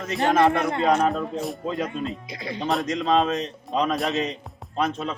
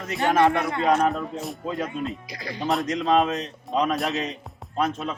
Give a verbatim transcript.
આટલા રૂપિયા આટલા રૂપિયા એવું કોઈ જાતનું નહીં. તમારે દિલમાં આવે ભાવના જાગે પાંચ છ લાખ